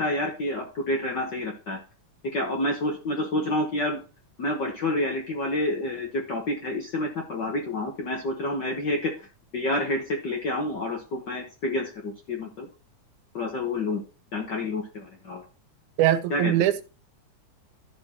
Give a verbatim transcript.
है यार कि अप टू डेट रहना सही लगता है, ठीक है। और मैं सोच मैं तो सोच रहा हूँ कि यार मैं वर्चुअल रियलिटी वाले जो टॉपिक है इससे मैं इतना प्रभावित हुआ हूँ कि मैं सोच रहा हूँ मैं भी एक वीआर हेडसेट लेके आऊँ और उसको मैं एक्सपीरियंस करूँ, उसके मतलब थोड़ा सा वो लूँ, जानकारी लूँ उसके बारे में। और यार तो तुम ले